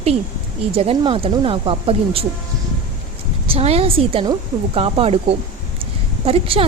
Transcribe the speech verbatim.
ఈ జగన్మాతను నాకు అప్పగించు. ఛాయాసీతను నువ్వు కాపాడుకో. పరీక్షా